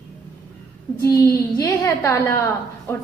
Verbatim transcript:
जी ये है ताला और